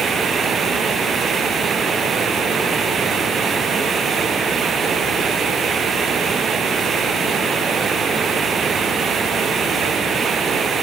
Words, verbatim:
(no speech)